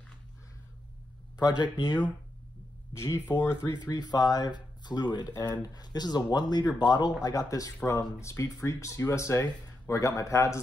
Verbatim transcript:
Project Mu G four three three five fluid, and this is a one liter bottle. I got this from Speed Freaks U S A, where I got my pads